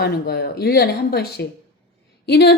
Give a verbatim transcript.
하는 거예요. 일 년에 한 번씩. 이는